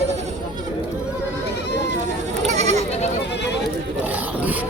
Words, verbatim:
(no speech)